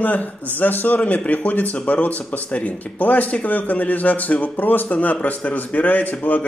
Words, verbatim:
С засорами приходится бороться по старинке. Пластиковую канализацию вы просто-напросто разбираете, благо